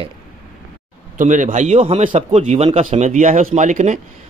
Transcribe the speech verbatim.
तो मेरे भाइयों, हमें सबको जीवन का समय दिया है उस मालिक ने,